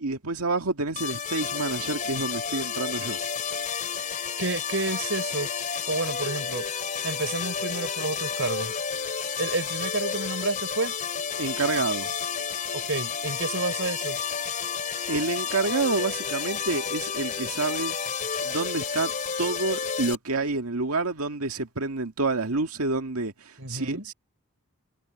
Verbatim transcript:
Y después abajo tenés el Stage Manager, que es donde estoy entrando yo. ¿Qué, qué es eso? O bueno, por ejemplo, empecemos primero por los otros cargos. El, el primer cargo que me nombraste fue... Encargado. Ok, ¿en qué se basa eso? El encargado básicamente es el que sabe dónde está todo lo que hay en el lugar, dónde se prenden todas las luces, dónde... Uh-huh. si,